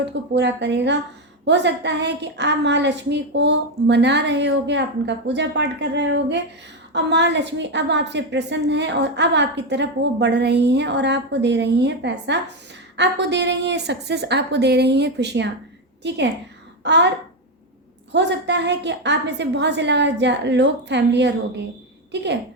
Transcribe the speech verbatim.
को पूरा करेगा। हो सकता है कि आप माँ लक्ष्मी को मना रहे होगे, आप उनका पूजा पाठ कर रहे होगे और माँ लक्ष्मी अब आपसे प्रसन्न है और अब आपकी तरफ वो बढ़ रही हैं और आपको दे रही हैं पैसा, आपको दे रही हैं सक्सेस, आपको दे रही हैं खुशियाँ, ठीक है। और हो सकता है कि आप में से बहुत से लोग फैमिलियर होंगे, ठीक है।